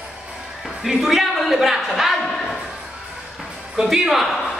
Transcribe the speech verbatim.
Rinturiamo le braccia, dai! Continua!